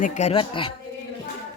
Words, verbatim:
കരുവട്ടെ